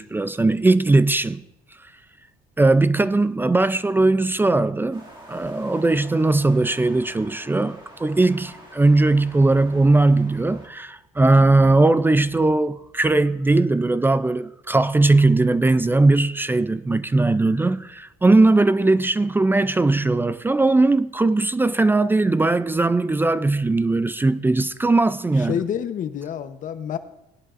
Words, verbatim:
biraz. Hani ilk iletişim. Ee, bir kadın başrol oyuncusu vardı. Ee, o da işte NASA'da şeyde çalışıyor. O ilk öncü ekip olarak onlar gidiyor. Ee, orada işte o küre değil de böyle daha böyle kahve çekirdeğine benzeyen bir şeydi, makinaydı o da. Onunla böyle bir iletişim kurmaya çalışıyorlar falan. Onun kurgusu da fena değildi. Bayağı gizemli, güzel bir filmdi, böyle sürükleyici. Sıkılmazsın yani. Şey değil miydi ya onda?